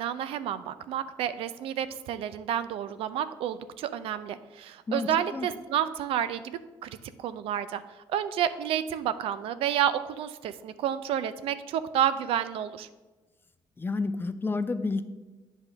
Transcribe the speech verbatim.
kaynağına hemen bakmak ve resmi web sitelerinden doğrulamak oldukça önemli. Mantıklı. Özellikle sınav tarihi gibi kritik konularda. Önce Milli Eğitim Bakanlığı veya okulun sitesini kontrol etmek çok daha güvenli olur. Yani gruplarda bil